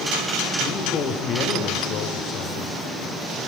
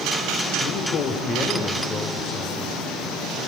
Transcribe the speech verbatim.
You told me anyway, so